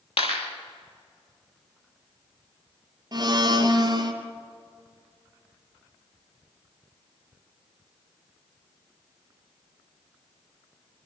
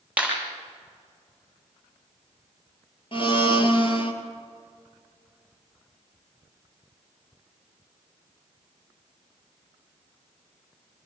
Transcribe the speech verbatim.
(no speech)